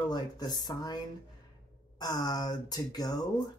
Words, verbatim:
like the sign uh, to go.